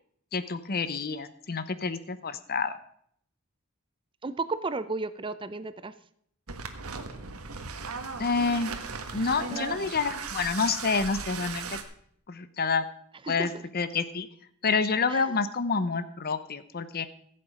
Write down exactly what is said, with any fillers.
que tú querías, sino que te viste forzada. Un poco por orgullo, creo, también detrás. Eh, no, yo no diría, bueno, no sé, no sé, realmente por cada puede ser que que sí, pero yo lo veo más como amor propio, porque